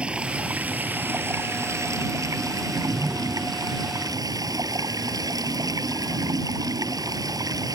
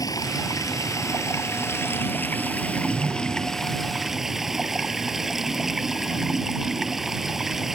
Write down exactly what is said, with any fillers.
(no speech)